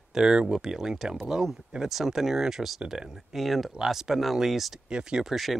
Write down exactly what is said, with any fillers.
There will be a link down below if it's something you're interested in. And last but not least, if you appreciate